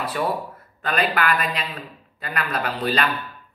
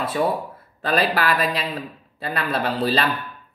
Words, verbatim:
số ta lấy ba ta nhân cho năm là bằng mười lăm